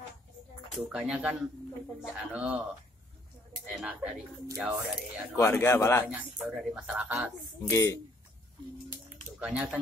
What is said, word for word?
Dukanya kan ya, anu enak dari jauh dari anu, keluarga malah jauh dari masyarakat. Nggih. Dukanya kan